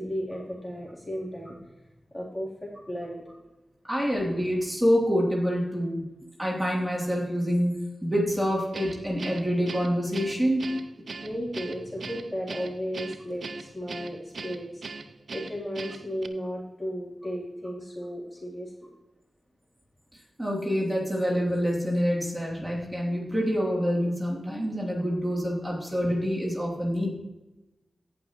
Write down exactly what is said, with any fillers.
At the time, same time, a perfect blend. I agree, it's so quotable too. I find myself using bits of it in everyday conversation. Me too. It's a book that always lifts my spirits. It reminds me not to take things so seriously. Okay, that's a valuable lesson in itself. Life can be pretty overwhelming sometimes, and a good dose of absurdity is often needed.